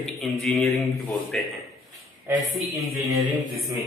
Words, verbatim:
Engineering भी बोलते हैं। ऐसी इंजीनियरिंग जिसमें